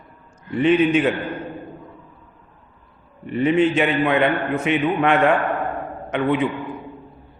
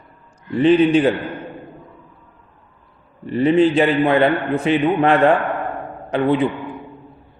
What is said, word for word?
lii di ndigal li muy jariñ mooy lan yufiidu maada al wujub